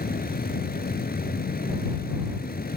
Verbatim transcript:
(no speech)